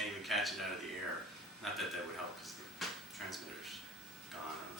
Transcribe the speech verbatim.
can't even catch it out of the air. Not that that would help because the transmitter's gone on